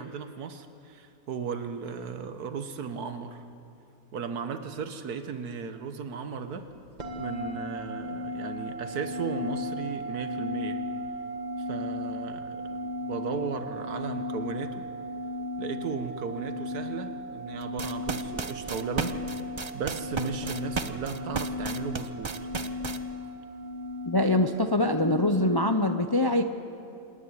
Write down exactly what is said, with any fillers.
عندنا في مصر هو الرز المعمر، ولما عملت سيرش لقيت ان الرز المعمر ده من يعني اساسه مصري مية في المية، فبدور على مكوناته لقيته مكوناته سهلة، ان هي عبارة عن رز وقشطة ولبن، بس مش الناس كلها بتعرف تعمله مظبوط. لا يا مصطفى بقى، ده انا الرز المعمر بتاعي